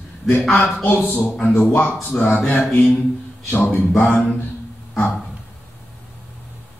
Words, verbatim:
The ark also and the works that are therein shall be burned up.